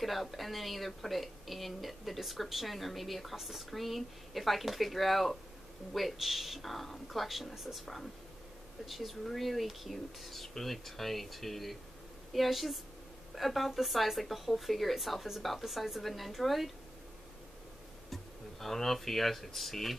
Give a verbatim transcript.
it up and then either put it in the description or maybe across the screen if I can figure out which um, collection this is from. But she's really cute. It's really tiny too. Yeah, she's about the size, like the whole figure itself is about the size of an Nendoroid. I don't know if you guys could see,